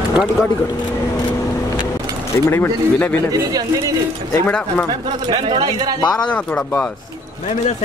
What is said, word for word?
गाड़ी गाड़ी गाड़ी एक मिनट एक मिनट विनय विनय एक मिनट मैम बाहर आ जाना थोड़ा बस मैम इधर